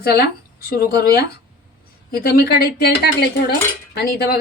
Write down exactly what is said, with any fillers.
चला सुरू करूया. इथं मी कढईत तेल टाकलंय थोडं आणि इथं बघा